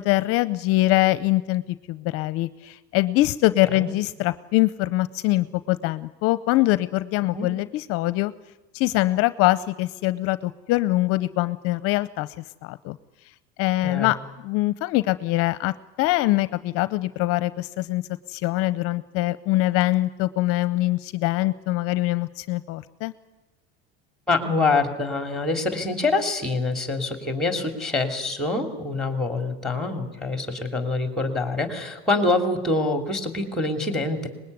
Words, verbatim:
Poter reagire in tempi più brevi e visto che Okay. registra più informazioni in poco tempo, quando ricordiamo Mh-mh. quell'episodio ci sembra quasi che sia durato più a lungo di quanto in realtà sia stato. Eh, ma Eh. mm, fammi capire, a te è mai capitato di provare questa sensazione durante un evento come un incidente o magari un'emozione forte? Ma guarda, ad essere sincera sì, nel senso che mi è successo una volta, okay, sto cercando di ricordare, quando ho avuto questo piccolo incidente